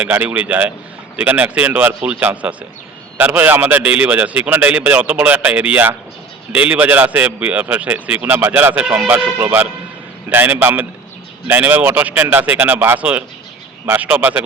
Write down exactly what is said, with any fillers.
গাড়ি উড়ে যায়, যেখানে অ্যাক্সিডেন্ট হওয়ার ফুল চান্স আছে। তারপরে আমাদের ডেইলি বাজার, শ্রীকোনা ডেইলি বাজার অত বড় একটা এরিয়া, ডেইলি বাজার আছে, শ্রীকোনা বাজার আছে সোমবার শুক্রবার, ডাইনে বামে ডাইনে বামে অটো স্ট্যান্ড আছে, এখানে বাসও বাস স্টপ আছে।